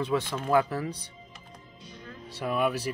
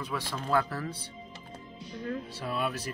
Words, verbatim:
with some weapons. Mm-hmm. So obviously